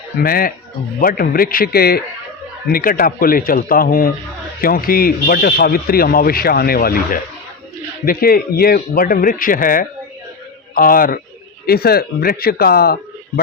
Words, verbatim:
मैं वट वृक्ष के निकट आपको ले चलता हूँ, क्योंकि वट सावित्री अमावस्या आने वाली है। देखिए, ये वट वृक्ष है और इस वृक्ष का